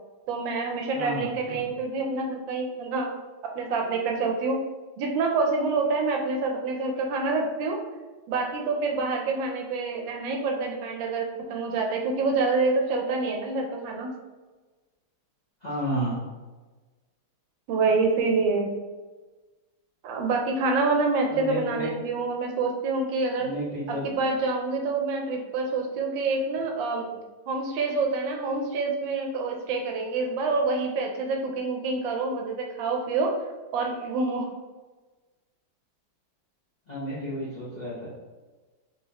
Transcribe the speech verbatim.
तो मैं हमेशा ट्रैवलिंग के हाँ टाइम पे भी अपना घर का ही खाना अपने साथ लेकर चलती हूँ। जितना पॉसिबल होता है मैं अपने साथ अपने घर का खाना रखती हूँ। बाकी तो फिर बाहर के खाने पे रहना ही पड़ता है डिपेंड, अगर खत्म हो जाता है, क्योंकि वो ज्यादा देर तक चलता नहीं है ना घर का खाना। हाँ। वही इसीलिए। अ, बाकी खाना वाना मैं अच्छे से नहीं बना नहीं लेती हूँ, और मैं सोचती हूँ कि अगर नहीं नहीं अब की जब बार जाऊंगी तो मैं ट्रिप पर सोचती हूँ कि एक ना होम स्टेज होता है ना, होम स्टेज में स्टे करेंगे इस बार, और वहीं पे अच्छे से कुकिंग वुकिंग करो, मजे से खाओ पियो और घूमो। हाँ मैं भी वही सोच रहा था।